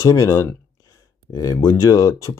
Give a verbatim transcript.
되면은 먼저 첫